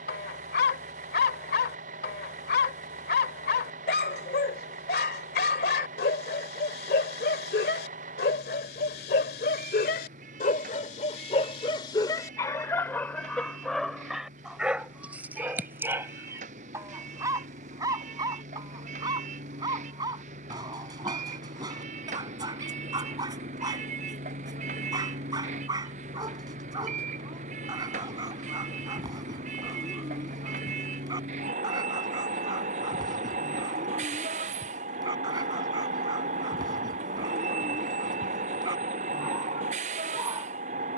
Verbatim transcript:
(no speech)